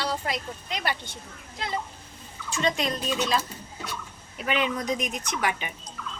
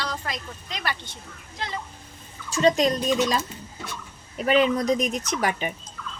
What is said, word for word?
তাওয়া ফ্রাই করতে বাকি শুধু। চলো কিছুটা তেল দিয়ে দিলাম, এবার এর মধ্যে দিয়ে দিচ্ছি বাটার।